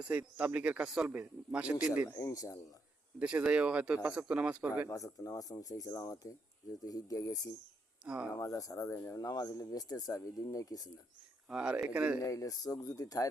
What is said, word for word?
সেই তাবলীগের কাজ চলবে মাসে তিন দিন ইনশাআল্লাহ। দেশে যাইও হয়তো পাঁচ ওয়াক্ত নামাজ পড়বে, পাঁচ ওয়াক্ত নামাজ পড়ছি সালামাতে, যেহেতু হিজ্জা গেছি নামাজ আর সারা যায় না, নামাজ হলে বেস্টের চাবি, দিন নাই কিছু না। আর এখানে চোখ যদি থাকে